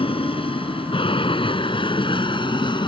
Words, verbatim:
(no speech)